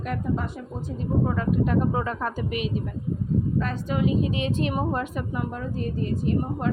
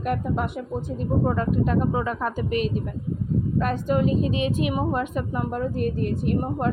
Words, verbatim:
আপনার বাসায় পৌঁছে দিব, প্রোডাক্টের টাকা প্রোডাক্ট হাতে পেয়ে দিবেন। প্রাইসটাও লিখে দিয়েছি, ইমো হোয়াটসঅ্যাপ নাম্বারও দিয়ে দিয়েছি। ইমো